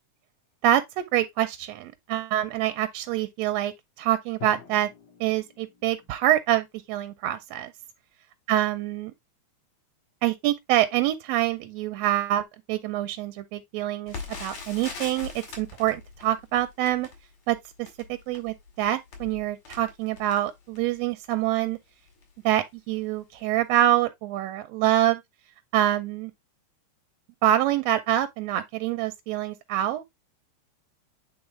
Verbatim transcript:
That's a great question, um, and I actually feel like talking about death is a big part of the healing process. Um, I think that anytime that you have big emotions or big feelings about anything, it's important to talk about them, but specifically with death, when you're talking about losing someone that you care about or love, um, bottling that up and not getting those feelings out